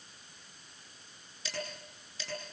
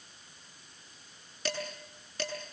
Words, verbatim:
(no speech)